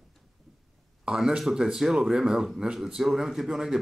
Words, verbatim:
a nešto te cijelo vrijeme, jel, nešto, cijelo vrijeme ti je bio negdje